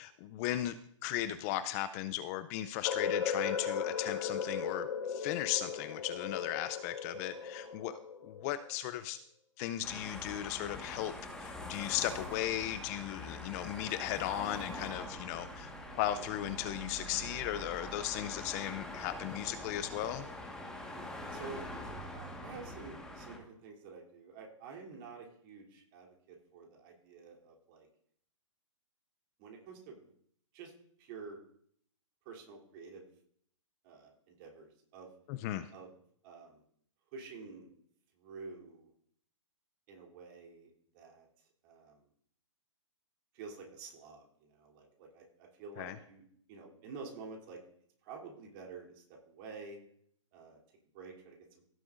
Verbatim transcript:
When creative blocks happens or being frustrated trying to attempt something or finish something, which is another aspect of it, what what sort of s- things do you do to sort of help? Do you step away? Do you, you know, meet it head on and kind of, you know, plow through until you succeed? Or are those things that same happen musically as well? So I have some some different things that I do. I I am not a huge advocate for the idea of like when it comes to just pure personal creative uh, endeavors of Hmm. of um, pushing through in a way that um, feels like a slog. You know, like like I I feel like Okay. you you know in those moments like it's probably better to step away, uh, take a break, try to get some